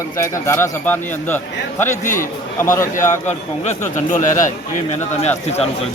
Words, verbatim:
પંચાયતના ધારાસભાની અંદર ફરીથી અમારો ત્યાં આગળ કોંગ્રેસનો ઝંડો લહેરાય એવી મહેનત અમે આજથી ચાલુ કરી.